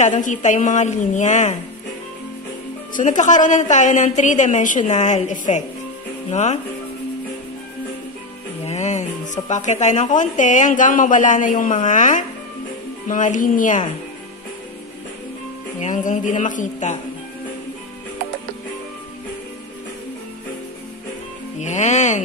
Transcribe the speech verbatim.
masyadong kita yung mga linya. So, nagkakaroon na tayo ng three-dimensional effect. No? Yan. So, paakyat tayo ng konti hanggang mawala na yung mga mga linya. Yan, hanggang hindi na makita. Yan.